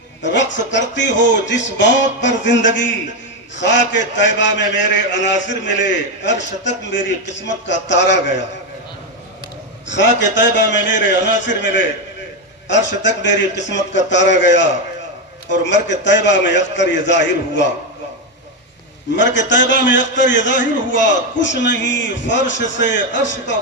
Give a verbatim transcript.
रक्स करती हो जिस मौत पर जिंदगी, खाके तैबा में मेरे अनासिर मिले, अर्श तक मेरी किस्मत का तारा गया। खाके तैबा में मेरे अनासिर मिले, अर्श तक मेरी किस्मत का तारा गया। और मर के तैबा में अख्तर ये जाहिर हुआ, मर के तैबा में अख्तर ये जाहिर हुआ, कुछ नहीं फर्श से अर्श का